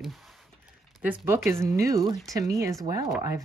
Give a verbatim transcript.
This book is new to me as well. I've